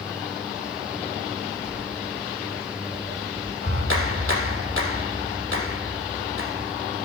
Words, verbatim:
(no speech)